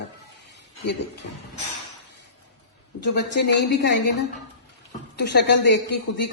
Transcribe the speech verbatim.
ये देखिए, जो बच्चे नहीं भी खाएंगे ना तो शक्ल देख के खुद ही